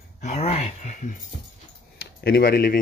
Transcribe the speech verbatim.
All right. Anybody living